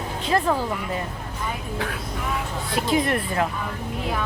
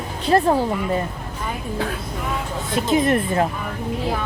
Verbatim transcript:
Kiraz alalım de. sekiz yüz lira.